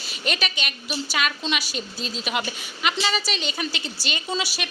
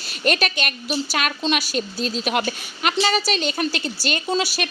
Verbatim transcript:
এটাকে একদম চার কোনা শেপ দিয়ে দিতে হবে। আপনারা চাইলে এখান থেকে যে কোনো শেপ